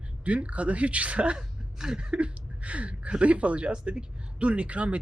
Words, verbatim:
Dün kadayıfçıda kadayıf alacağız dedik. Durun ikram